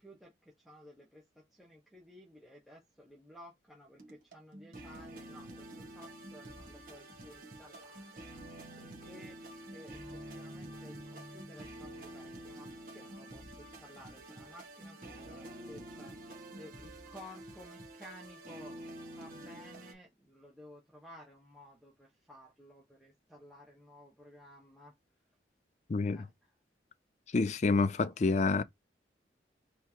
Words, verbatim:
computer che hanno delle prestazioni incredibili e adesso li bloccano perché hanno dieci anni, no, questo software non lo puoi più installare perché effettivamente il computer è troppo vecchio, ma perché non lo posso installare se la macchina funziona, se il corpo meccanico va bene, lo devo trovare un modo per farlo, per installare il nuovo programma. Vero. Eh. Sì, sì, ma infatti è